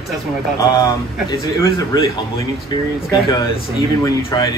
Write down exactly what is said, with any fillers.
That's what I thought. Um, it's, it was a really humbling experience okay. because even when you try to